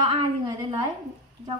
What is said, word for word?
cho ai thì người đấy lấy. Cho